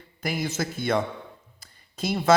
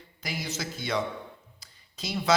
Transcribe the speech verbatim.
tem isso aqui, ó. Quem vai